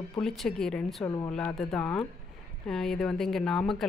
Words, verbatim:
புளிச்ச கீரைன்னு சொல்லுவோம்ல அதுதான். இது வந்து இங்கே நாமக்கல்